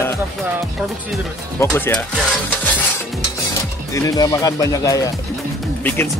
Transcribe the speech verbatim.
Tetap uh, produksi terus. Fokus ya. ya. Ini namakan banyak gaya. Bikin